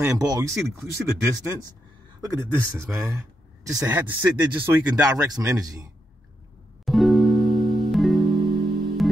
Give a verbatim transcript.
playing ball. You see the you see the distance? Look at the distance, man. Just had to sit there just so he can direct some energy.